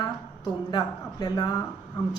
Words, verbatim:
तोंडात आपल्याला आमच्या